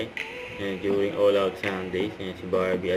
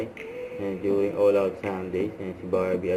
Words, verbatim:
during All Out Sundays. Yan si Barbie.